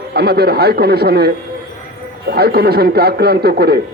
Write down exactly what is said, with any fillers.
আমাদের হাই কমিশনে হাই কমিশনকে আক্রান্ত করে